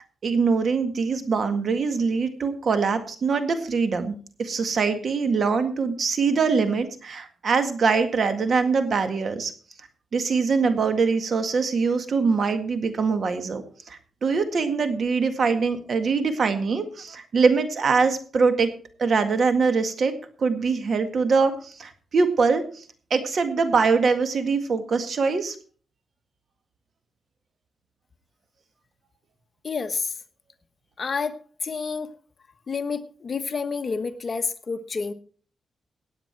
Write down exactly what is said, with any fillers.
Ignoring these boundaries lead to collapse, not the freedom. If society learned to see the limits as guide rather than the barriers, decision about the resources used to might be become wiser. Do you think that redefining, uh, redefining limits as protect rather than the restrict could be help to the pupil accept the biodiversity focused choice? Yes, I think limit reframing limitless could change